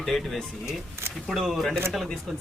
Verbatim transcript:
date వేసి ఇప్పుడు రెండు గంటలకు తీసుకొని